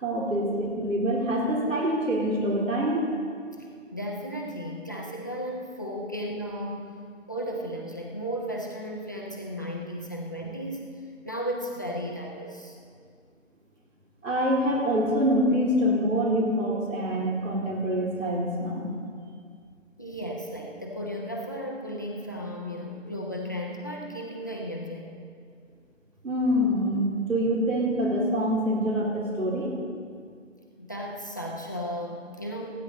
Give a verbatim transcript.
Obviously, Bimal, has the style changed over time? Definitely, classical and folk in uh, older films, like more Western influence in nineties and twenties. Now it's very diverse. I have also noticed more hip hops and contemporary styles now. Yes, like the choreographer are pulling from, you know, global trends but keeping the Indian flavor. Hmm. Do you think uh, the songs interrupt the story? That's such a, you know,